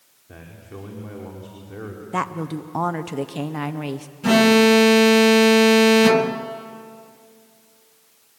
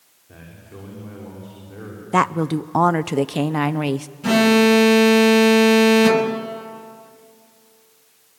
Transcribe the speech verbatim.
then filling my lungs with air that will do honor to the canine race.